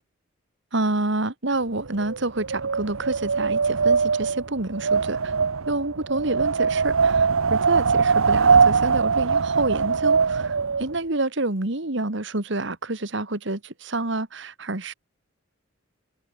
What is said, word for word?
啊，那我呢就会找更多科学家一起分析这些不明数据，用不同理论解释，实在解释不了就先留着以后研究。诶，那遇到这种谜一样的数据啊，科学家会觉得沮丧啊，还是